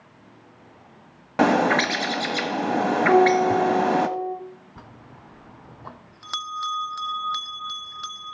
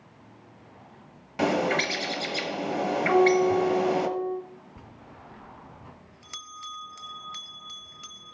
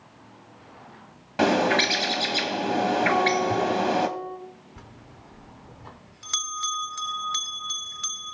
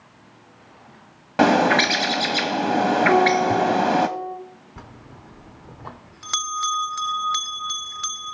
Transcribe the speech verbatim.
(no speech)